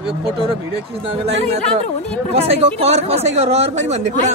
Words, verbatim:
यो फोटो र भिडियो खिच्नको लागि मात्र कसैको कर कसैको रहर पनि भन्ने कुरा